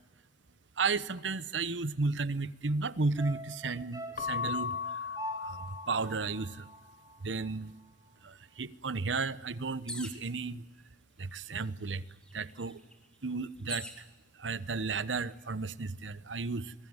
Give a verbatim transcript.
I sometimes I use multani mitti, not multani mitti, sand, sandalwood uh, powder I use. Then uh, he, on hair I don't use any like shampoo like that. Pro, you that uh, the lather formation is there. I use